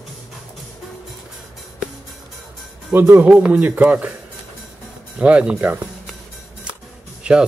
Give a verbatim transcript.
По-другому никак. Ладненько. Сейчас